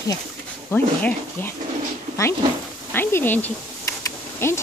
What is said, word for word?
Yeah, go in there. Yeah. Find it. Find it, Angie. Angie.